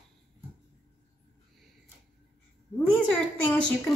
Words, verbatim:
These are things you can